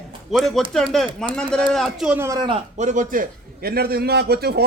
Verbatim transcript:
ഒരു കൊച്ചുണ്ട് മണ്ണന്തരയിലെ അച്ചു എന്ന് പറയണ ഒരു കൊച്ച് എൻ്റെ അടുത്ത് ഇന്നും ആ കൊച്ചു